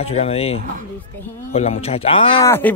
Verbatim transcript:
Chegando ahí con la muchacha. ¡Ah!